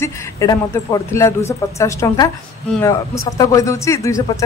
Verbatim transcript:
एटा मते पड़थिला दुई सौ पचास टंका मु सत कहि दउची दुई सौ पचास